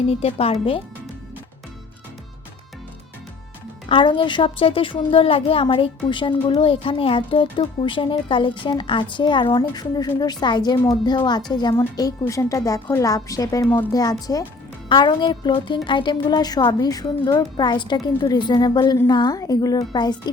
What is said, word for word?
নিতে পারবে। আড়ংয়ের সবচাইতে সুন্দর লাগে আমার এই কুশনগুলো। এখানে এত এত কুশনের কালেকশন আছে আর অনেক সুন্দর সুন্দর সাইজের মধ্যেও আছে। যেমন এই কুশনটা দেখো লাভ শেপের মধ্যে আছে। আড়ংয়ের ক্লোথিং আইটেমগুলো সবই সুন্দর, প্রাইসটা কিন্তু রিজনেবল না, এগুলোর প্রাইস